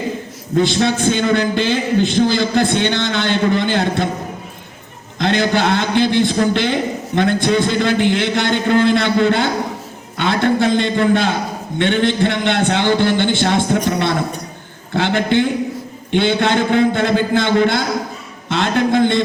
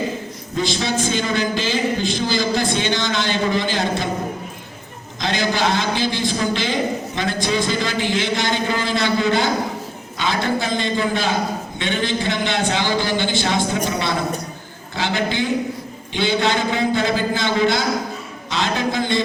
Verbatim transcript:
విశ్వక్సేనుడు అంటే విష్ణువు యొక్క సేనా నాయకుడు అని అర్థం. ఆయన యొక్క ఆజ్ఞ తీసుకుంటే మనం చేసేటువంటి ఏ కార్యక్రమమైనా కూడా ఆటంకం లేకుండా నిర్విఘ్నంగా సాగుతోందని శాస్త్ర ప్రమాణం. కాబట్టి ఏ కార్యక్రమం తలపెట్టినా కూడా ఆటంకం లేకుండా